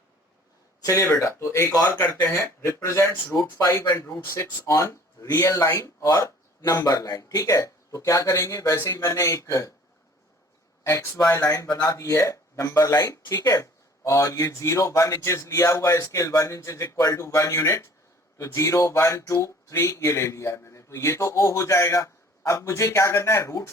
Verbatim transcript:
चलिए बेटा, तो एक और करते हैं, represents root five and root six on real line और नंबर लाइन। ठीक है, तो क्या करेंगे, वैसे ही मैंने एक एक्स वाई लाइन बना दी है, नंबर लाइन। ठीक है, और ये जीरो वन इंचेस लिया हुआ है, scale one inch is equal to one unit, तो जीरो वन टू थ्री ये ले लिया है मैंने, तो ये तो ओ हो जाएगा। अब मुझे क्या करना है, रूट